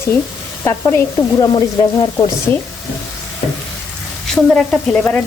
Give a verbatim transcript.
তারপরে একটু গুঁড়া মরিচ ব্যবহার করছি সুন্দর একটা ফ্লেভারের